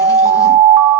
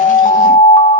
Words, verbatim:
(no speech)